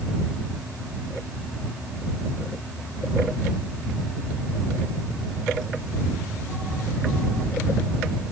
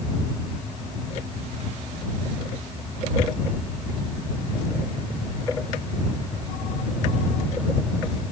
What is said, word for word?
(no speech)